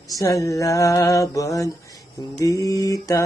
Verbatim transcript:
sa laban, hindi tayo